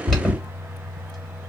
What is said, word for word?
(no speech)